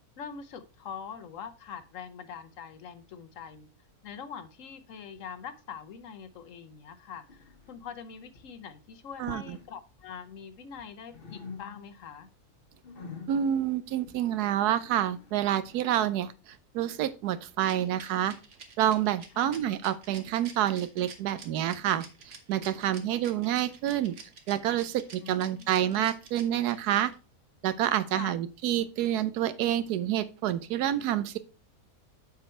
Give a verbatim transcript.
เริ่มรู้สึกท้อหรือว่าขาดแรงบันดาลใจแรงจูงใจในระหว่างที่พยายามรักษาวินัยในตัวเองอย่างเงี้ยค่ะคุณพอจะมีวิธีไหนที่ช่วยให้กลับมามีวินัยได้อีกบ้างไหมคะอืมจริงๆแล้วอะค่ะเวลาที่เราเนี่ยรู้สึกหมดไฟนะคะลองแบ่งเป้าหมายออกเป็นขั้นตอนเล็กๆแบบเนี้ยค่ะมันจะทำให้ดูง่ายขึ้นแล้วก็รู้สึกมีกำลังใจมากขึ้นด้วยนะคะแล้วก็อาจจะหาวิค่ะธีเตือนตัวเองถึงเหตุผลที่เริ่มทำสิ่ง